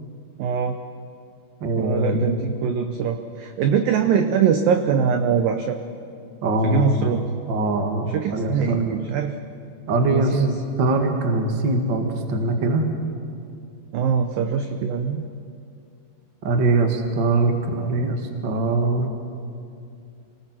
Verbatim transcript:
اه. آه لا جامدين كل دول بصراحة. البنت اللي عملت اريا ستارك انا انا بعشقها في جيم اوف اه ثرونز. مش اه فاكر اريا اسمها ستار ايه، جامد. مش عارف. اريا ناسيها ازاي. ستارك انا نسيت برضه، استنى كده. اه سرش لي كده عليها. اريا ستارك اريا ستارك